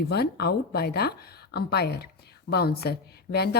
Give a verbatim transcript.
given out by the umpire. Bouncer. When the